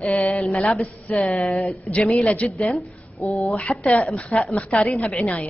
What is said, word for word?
الملابس جميلة جدا وحتى مختارينها بعناية.